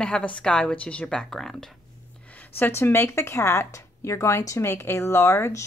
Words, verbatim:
to have a sky, which is your background. So to make the cat, you're going to make a large